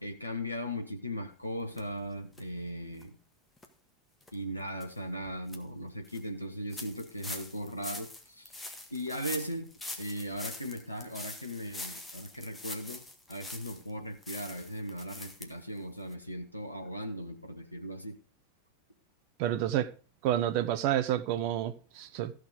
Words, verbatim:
he cambiado muchísimas cosas eh, y nada, o sea, nada, no, no se quita, entonces yo siento que es algo raro. Y a veces, eh, ahora que me está, ahora que me, ahora que recuerdo, a veces no puedo respirar, a veces me da la respiración, o sea, me siento ahogándome, por decirlo así. Pero entonces, cuando te pasa eso, ¿cómo, se-